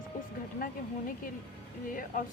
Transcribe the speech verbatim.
उस घटना के होने के लिए